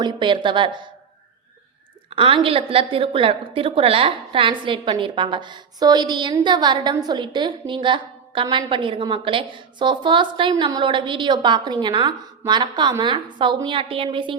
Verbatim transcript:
மொழிபெயர்த்தவர். ஆங்கிலத்தில் திருக்குறள் திருக்குறளை டிரான்ஸ்லேட் பண்ணியிருப்பாங்க. ஸோ இது எந்த வருடம் சொல்லிட்டு நீங்கள் கமெண்ட் பண்ணிடுங்க மக்களே. ஸோ ஃபர்ஸ்ட் டைம் நம்மளோட வீடியோ பார்க்குறீங்கன்னா மறக்காமல் சௌமியா டிஎன்பிஎஸ்சி